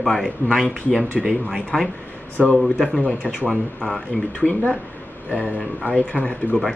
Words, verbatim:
by nine P M today, my time. So we're definitely going to catch one uh, in between that. And I kind of have to go back